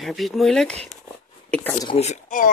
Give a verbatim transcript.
Heb je het moeilijk? Ik kan toch niet... Oh.